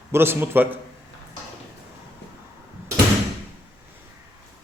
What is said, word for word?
Burası mutfak.